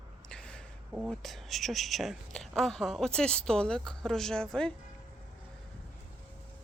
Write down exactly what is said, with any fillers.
От, що ще? Ага, оцей столик рожевий.